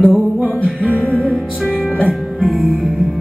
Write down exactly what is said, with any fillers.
No one hurts like me.